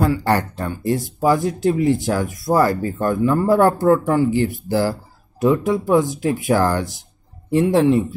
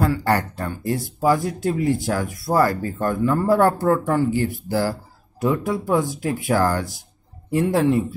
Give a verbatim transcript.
an atom is positively charged. Why? Because number of proton gives the total positive charge in the nucleus.